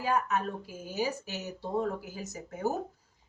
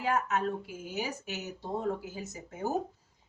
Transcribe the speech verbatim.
a lo que es eh, todo lo que es el C P U.